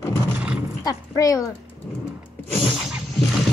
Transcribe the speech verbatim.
ตัดเปรี้ยว